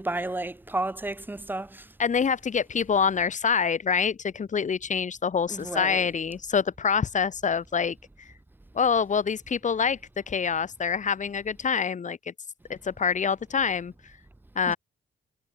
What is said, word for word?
by like politics and stuff. And they have to get people on their side, right, to completely change the whole society. Right. So the process of like, oh, well, these people like the chaos, they're having a good time, like it's it's a party all the time. Uh,